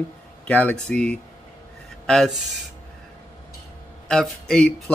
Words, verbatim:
Galaxy S F eight Plus.